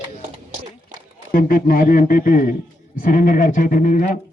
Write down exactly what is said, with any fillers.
MP మాజీ MPP Surender గారి చేతుల మీదుగా